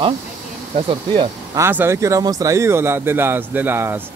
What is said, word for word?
¿Ah? Las tortillas. Ah, ¿sabes qué hora hemos traído? La, de las, de las,